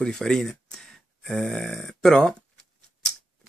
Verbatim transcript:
po' di farina, eh, però